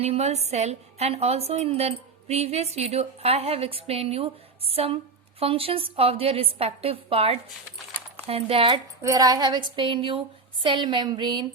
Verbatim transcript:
animal cell, and also in the previous video I have explained you some functions of their respective part, and that where I have explained you cell membrane,